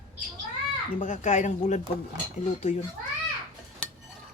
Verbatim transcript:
Hindi makakain ng bulad pag iluto yun.